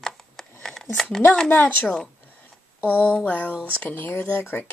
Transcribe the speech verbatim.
It's not natural. All owls can hear the cricket.